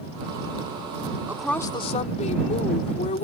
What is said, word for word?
Across the sunbeam move where